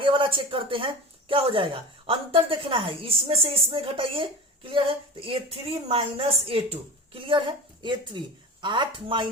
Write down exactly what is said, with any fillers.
आगे वाला चेक करते हैं क्या हो जाएगा, अंतर देखना है, इसमें से इसमें घटाइए, क्लियर है। तो ए three minus A to, clear है, ए थ्री आठ माइनस